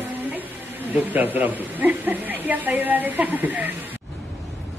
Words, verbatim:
ドクタースランプやっぱ言われた